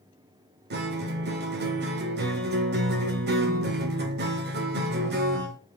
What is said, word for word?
(no speech)